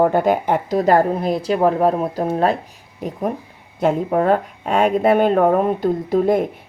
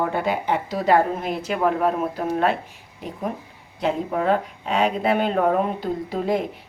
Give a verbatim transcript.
পরোটাটা এত দারুণ হয়েছে বলবার মতন নয়। দেখুন জালি পরোটা একদমই নরম তুলতুলে